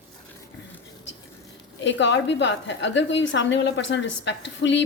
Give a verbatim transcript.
एक और भी बात है, अगर कोई सामने वाला पर्सन रिस्पेक्टफुली